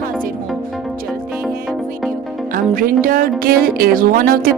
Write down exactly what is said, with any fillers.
हाजिर हूँ। चलते हैं video. Amrinder Gill is one of the